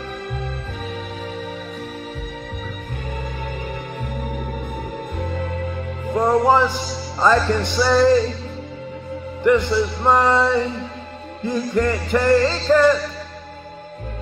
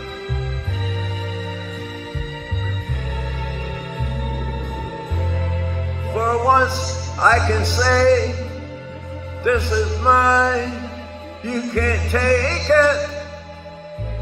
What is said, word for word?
For once I can say, this is mine, you can't take it.